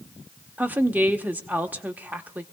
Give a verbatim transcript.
Puffin gave his alto cackling